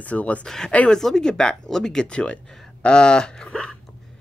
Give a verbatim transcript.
to the list. Anyways, let me get back. Let me get to it. Uh,